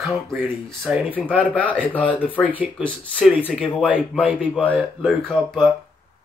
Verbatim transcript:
can't really say anything bad about it. Like, the free kick was silly to give away maybe by Luka, but